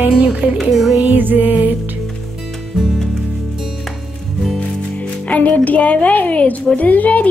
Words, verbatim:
Then you can erase it. And your D I Y erase board is ready.